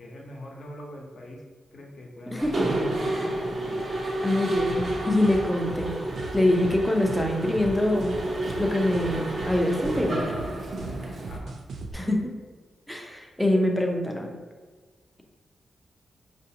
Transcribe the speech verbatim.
es el mejor geólogo del país, ¿crees que pueda entrar en ese grupo? Ay, y le conté. Le dije que cuando estaba imprimiendo lo que me ayudaste a imprimir, Ajá. eh, me preguntaron,